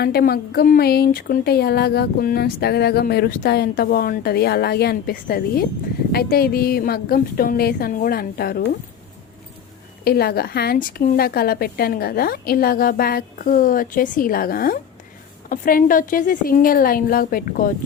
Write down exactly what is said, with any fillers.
అంటే మగ్గం వేయించుకుంటే ఎలాగా కుందన్స్ దగ్గరగా మెరుస్తాయి, ఎంత బాగుంటుంది, అలాగే అనిపిస్తుంది. అయితే ఇది మగ్గం స్టోన్ లేస్ అని కూడా అంటారు. ఇలాగా హ్యాండ్స్ కింద అలా పెట్టాను కదా, ఇలాగా బ్యాక్ వచ్చేసి ఇలాగా, ఫ్రంట్ వచ్చేసి సింగిల్ లైన్ లాగా పెట్టుకోవచ్చు.